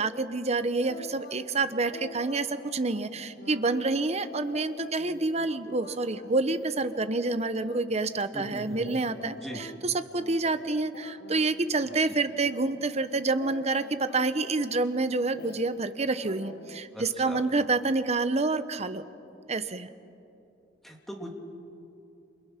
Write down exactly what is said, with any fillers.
आके दी जा रही है या फिर सब एक साथ बैठ के खाएँगे, ऐसा कुछ नहीं है कि बन रही हैं और मेन तो क्या है दिवाली वो सॉरी होली पे सर्व करनी है। जैसे हमारे घर में कोई गेस्ट आता हुँ, हुँ, है, हुँ, हुँ। मिलने आता है, जी। तो सबको दी जाती हैं। तो ये है कि चलते-फिरते, घूमते-फिरते जब मन करा कि पता है कि इस ड्रम में जो है गुजिया भर के रखी हुई हैं, जिसका अच्छा। मन करता था निकाल लो और खा लो, ऐसे है। तो